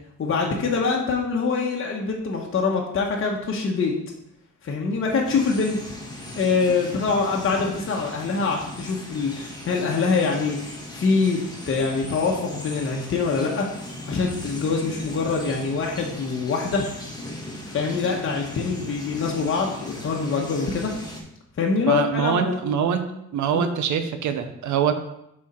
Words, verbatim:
وبعد كده بقى انت اللي هو ايه، لا البنت محترمه بتاع، فكانت بتخش البيت فاهمني، ما كانت تشوف البنت آه طبعا بعد ما تسال اهلها عشان تشوف هل اهلها يعني في يعني توافق بين العيلتين ولا لا، عشان الجواز مش مجرد يعني واحد وواحده فاهمني، لا ده عيلتين بيناسبوا بعض والصور بيبقى اكبر من كده فاهمني. ما ما هو انت ما هو انت ما هو انت شايفها كده. هو